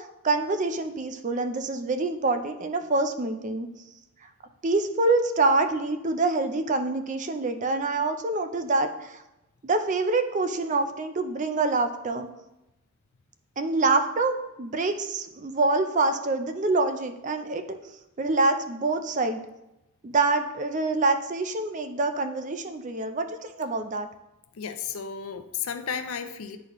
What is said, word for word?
conversation peaceful, and this is very important in a first meeting. Peaceful start lead to the healthy communication later, and I also noticed that the favorite question often to bring a laughter, and laughter breaks wall faster than the logic, and it relax both sides. That relaxation make the conversation real. What do you think about that? Yes, so sometime I feel